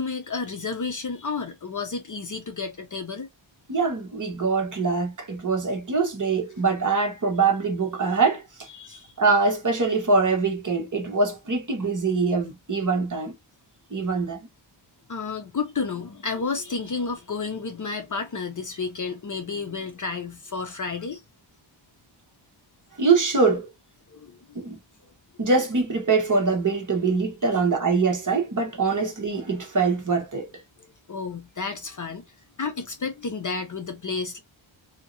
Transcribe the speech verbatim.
Make a reservation or was it easy to get a table? Yeah, we got luck. It was a Tuesday, but I'd probably book ahead, uh, especially for a weekend. It was pretty busy ev- even time, even then. Uh, good to know. I was thinking of going with my partner this weekend. Maybe we'll try for Friday. You should just be prepared for the bill to be little on the higher side, but honestly, it felt worth it. Oh, that's fun. I'm expecting that with the place.